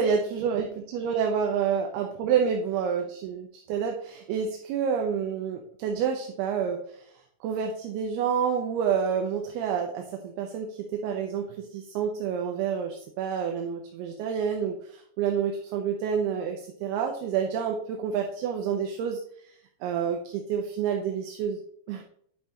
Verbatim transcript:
Il y a toujours il peut toujours y avoir, heu, un problème mais bon, heu, tu tu t'adaptes et est-ce que, hem, tu as déjà, je sais pas, heu, converti des gens ou heu, montré à à certaines personnes qui étaient, par exemple, réticentes, heu, envers, heu, je sais pas, heu, la nourriture végétarienne ou ou la nourriture sans gluten, heu et cetera? Tu les as déjà un peu convertis en faisant des choses, heu, qui étaient au final délicieuses?